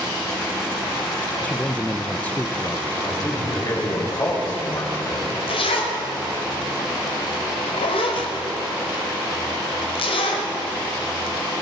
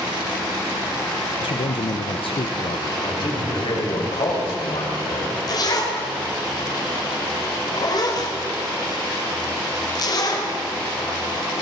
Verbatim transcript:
She runs them into that street light. She's prepared to go calls tomorrow.